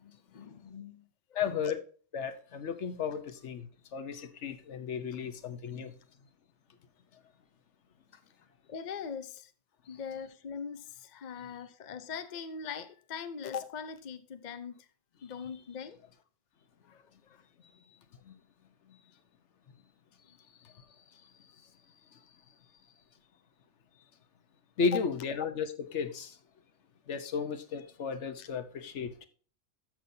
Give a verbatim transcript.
I've heard that. I'm looking forward to seeing it. It's always a treat when they release something new. It is. The films have a certain like timeless quality to them, don't they? They do. They're not just for kids. There's so much depth for adults to appreciate.